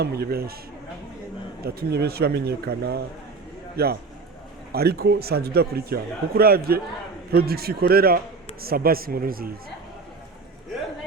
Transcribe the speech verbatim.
Ndamuye benshi ndatumye benshi bamenyekana ya ariko sanze udakurikirana kuko uravye production ikorera Sabasi Nkuru nziza